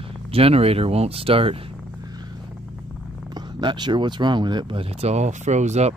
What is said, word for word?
generator won't start. Not sure what's wrong with it, but it's all froze up.